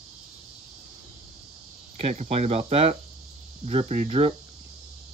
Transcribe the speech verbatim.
Can't complain about that. Drippity drip.